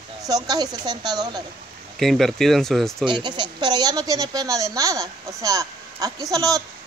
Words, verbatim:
Son casi sesenta dólares. Que ha invertido en sus estudios. Es que se, pero ya no tiene pena de nada. O sea, aquí solo